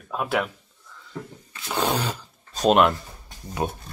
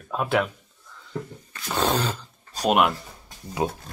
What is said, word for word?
I'm down. Hold on.